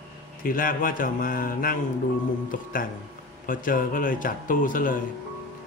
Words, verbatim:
ทีแรกว่าจะมานั่งดูมุมตกแต่งพอเจอก็เลยจัดตู้ซะเลย